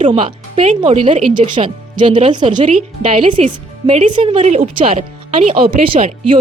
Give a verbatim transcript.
trauma, pen modular injection, general surgery, dialysis, medicine वरील उपचार आणि ऑपरेशन